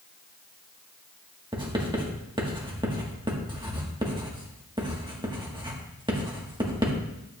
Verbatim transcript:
(no speech)